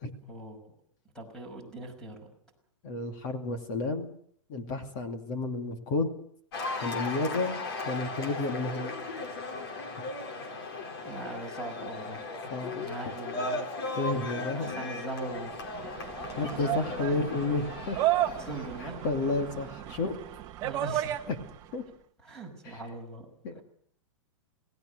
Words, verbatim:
أوه. طب إيه، اديني اختيارات. الحرب والسلام، البحث عن الزمن المفقود، الإلياذة، ولا الخلود والإلهام؟ لا ده صعب أوي ده. صعب. يعني فين يا بحث عن الزمن. هبدأ صح مية في المية. أقسم بالله. والله صح، شوف. سبحان الله.